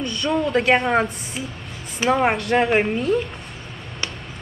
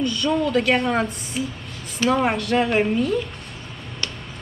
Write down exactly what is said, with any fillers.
jours de garantie, sinon argent remis.